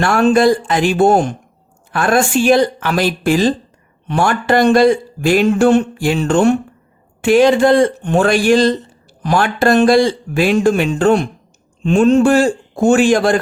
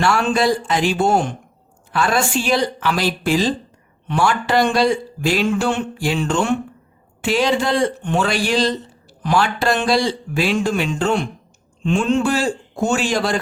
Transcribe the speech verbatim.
நாங்கள் அறிவோம். அரசியல் அமைப்பில் மாற்றங்கள் வேண்டும் என்றும் தேர்தல் முறையில் மாற்றங்கள் வேண்டுமென்றும் முன்பு கூறியவர்கள்